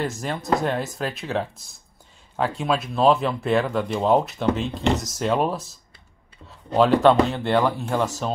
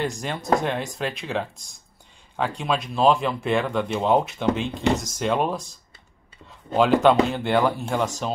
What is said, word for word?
trezentos reais frete grátis. Aqui uma de nove amperes da DeWalt, também quinze células. Olha o tamanho dela em relação